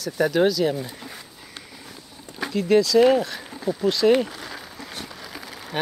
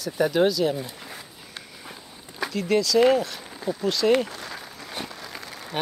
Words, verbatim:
C'est ta deuxième. Petit dessert pour pousser.